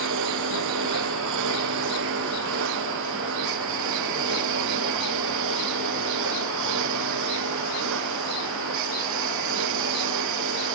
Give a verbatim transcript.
(no speech)